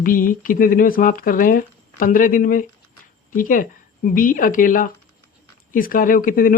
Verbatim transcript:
B कितने दिन में समाप्त कर रहे हैं? पंद्रह दिन में। ठीक है, बी अकेला इस कार्य को कितने दिन में